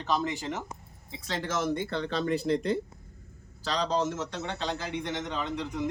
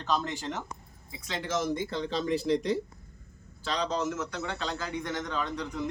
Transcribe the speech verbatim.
Combination excellent గా ఉంది. Colour combination అయితే చాలా బాగుంది. మొత్తం కూడా కలంకారీ డిజైన్ అనేది రావడం జరుగుతుంది.